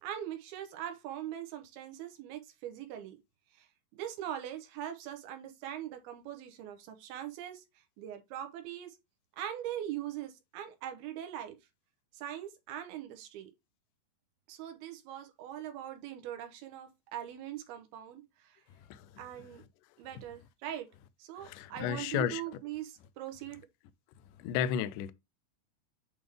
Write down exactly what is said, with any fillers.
and mixtures are formed when substances mix physically. This knowledge helps us understand the composition of substances, their properties, and their uses in everyday life, science, and industry. So, this was all about the introduction of elements, compound, and matter, right? So, I Uh, want you sure, to sure. please proceed. Definitely.